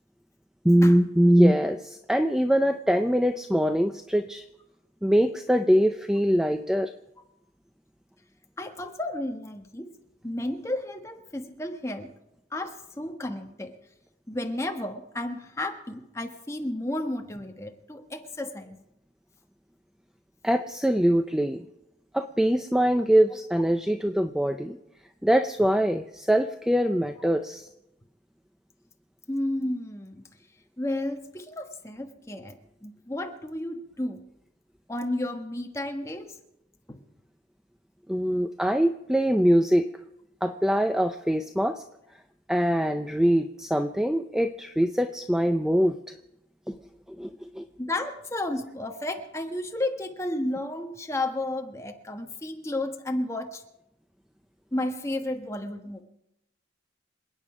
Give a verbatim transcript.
Yes, and even a ten minutes morning stretch makes the day feel lighter. I also realize mental health and physical health are so connected. Whenever I'm happy, I feel more motivated to exercise. Absolutely. A peace mind gives energy to the body. That's why self care matters. Hmm. Well, speaking of self care, what do you do on your me time days? Mm, I play music, apply a face mask, and read something. It resets my mood. That sounds perfect. I usually take a long shower, wear comfy clothes, and watch my favorite Bollywood movie.